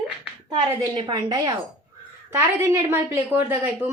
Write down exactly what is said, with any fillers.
ತಾರೆ ದೆನ್ನೆ ಪಂಡ ಯಾವು ತಾರೆ ದೆನ್ನೆಡು ಮಲ್ಪಲೆ ಕೋರ್ದಾಗ ಇಪ್ಪು